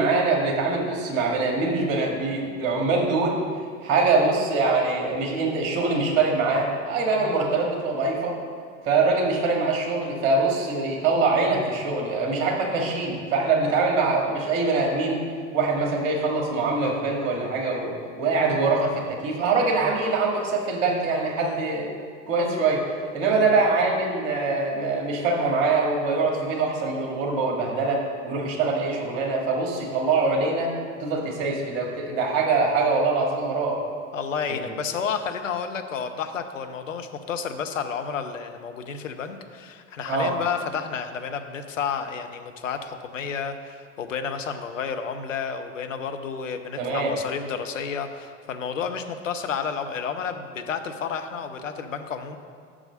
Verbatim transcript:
معانا بنتعامل بص مع بني ادمين مش بني ادمين، العمال دول حاجه بص يعني مش انت الشغل مش فارق معاه، اي بقى المرتبات بتبقى ضعيفه فالراجل مش فارق معاه الشغل، فبص يطلع عينك في الشغل، يعني مش عاجبك ماشيين. فاحنا بنتعامل مع مش اي بني ادمين، واحد مثلا جاي يخلص معامله في بنك ولا حاجه وقاعد هو رافع في التكييف، اه راجل عميل عنده حساب في البنك يعني حد كويس شويه، انما ده بقى عامل مش فارقه معاه ويقعد في بيته احسن من الغربه والبهدله ويروح يشتغل اي شغلانه، فبص يطلعوا علينا تفضل تسايس كده، ده حاجه حاجه والله العظيم مرار. الله يعينك. بس هو خليني اقول لك اوضح لك، هو الموضوع مش مقتصر بس على العملاء اللي موجودين في البنك. احنا حاليا اه بقى فتحنا، احنا بقينا بندفع يعني مدفوعات حكوميه، وبقينا مثلا بنغير عمله، وبقينا برضو بندفع تمام مصاريف دراسيه. فالموضوع مش مقتصر على العم- العملاء بتاعه الفرع احنا او بتاعه البنك عموما.